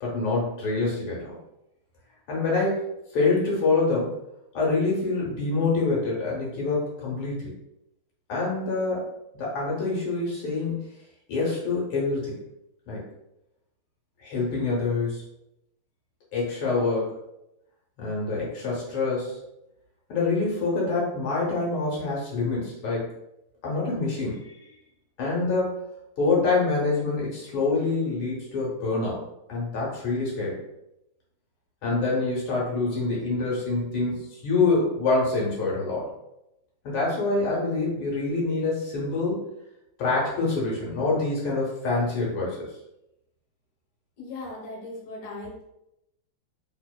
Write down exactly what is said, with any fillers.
but not realistic at all. And when I fail to follow them, I really feel demotivated and give up completely. And the the another issue is saying yes to everything, like helping others, extra work, and the extra stress. And I really forget that my time also has limits. Like I'm not a machine. And the poor time management it slowly leads to a burnout, and that's really scary. And then you start losing the interest in things you once enjoyed a lot. And that's why I believe we really need a simple, practical solution, not these kind of fancy advices. Yeah, that is what I